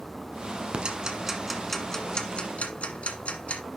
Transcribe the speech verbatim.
(no speech)